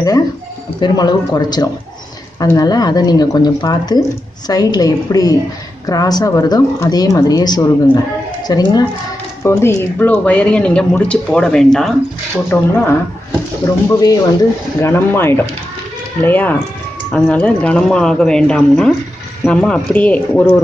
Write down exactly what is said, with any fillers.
இதை பெருமளவு குறைச்சிரும். அதனால் அதை நீங்கள் கொஞ்சம் பார்த்து சைடில் எப்படி கிராஸாக வருதோ அதே மாதிரியே சொருகுங்க. சரிங்களா? இப்போ வந்து இவ்வளோ வயரையும் நீங்கள் முடித்து போட வேண்டாம். போட்டோம்னா ரொம்பவே வந்து கனமாகிடும் இல்லையா? அதனால் கனமாக ஆக வேண்டாம்னா நம்ம அப்படியே ஒரு ஒரு